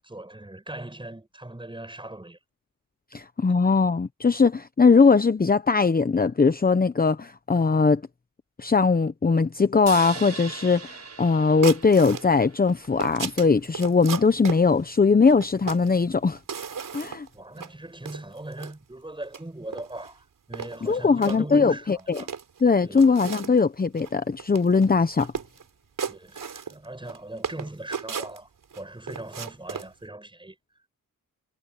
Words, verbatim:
做，真是干一天，他们那边啥都没有。哦，就是那如果是比较大一点的，比如说那个呃，像我们机构啊，或者是呃，我队友在政府啊，所以就是我们都是没有，属于没有食堂的那一种。哇，那其实挺惨的。我感觉，比如说在中国的话，因为好中国像一好像都有般都会有食堂。配备，对，中国好像都有配备的，就是无论大小。对，是的，而且好像政府的食堂的话，伙食非常丰富，而且非常便宜。